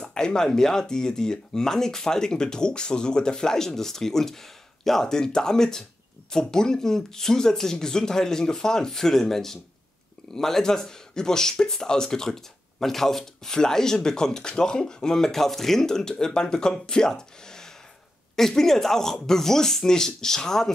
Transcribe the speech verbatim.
einmal mehr die, die mannigfaltigen Betrugsversuche der Fleischindustrie und ja, den damit verbundenen zusätzlichen gesundheitlichen Gefahren für den Menschen. Mal etwas überspitzt ausgedrückt. Man kauft Fleisch und bekommt Knochen und man kauft Rind und man bekommt Pferd. Ich bin jetzt auch bewusst nicht schaden